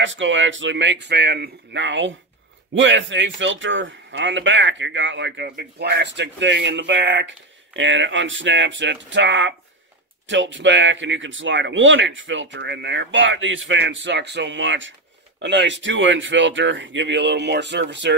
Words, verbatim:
Esco actually make fan now with a filter on the back. It got like a big plastic thing in the back, and it unsnaps at the top, tilts back, and you can slide a one inch filter in there. But these fans suck so much, a nice two inch filter give you a little more surface area.